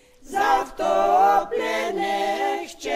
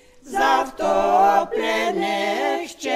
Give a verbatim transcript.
Zawtoplene